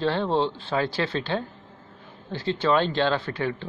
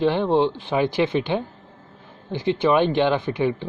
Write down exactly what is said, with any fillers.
जो है वो साढ़े छः फिट है, इसकी चौड़ाई ग्यारह फिट है।